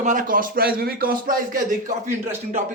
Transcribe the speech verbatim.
हमारा cost price में भी कॉस्ट प्राइस क्या है, देखिए काफी इंटरेस्टिंग टॉपिक